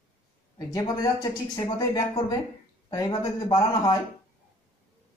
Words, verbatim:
যে পথে যাচ্ছে ঠিক সেই পথেই ব্যাক করবে। তাই এই পথে যদি বাড়ানো হয়